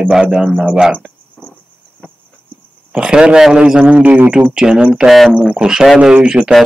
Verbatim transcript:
بعد اما بعد په خیر راغلی زموږ د یوټیوب چینل ته. مونږ خوشحاله یو چې تاسو